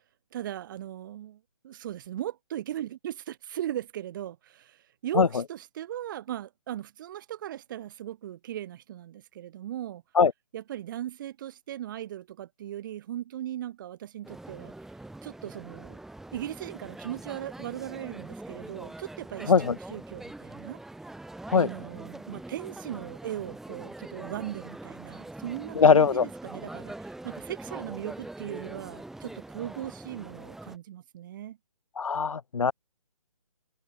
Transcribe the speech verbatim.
ただ、あの、そうですね、もっとイケメンって言ったら失礼ですけれど、容はいはい。姿としては、まあ、あの、普通の人からしたらすごく綺麗な人なんですけれども、はい。やっぱり男性としてのアイドルとかっていうより、ほんとになんか私にとっては、ちょっとその、イギリス人から気持ちわら悪がられるんですけれど、ちょっとやっぱイスはいはい。ラム宗教っていうのかな、はい。あの、ま、天使の絵をこうちょっと拝んでるような、そんな感じなるほど。ですかね。なんかセクシャルな魅力っていうよりは、ちょっと神々しいものを感じますね。ああ、な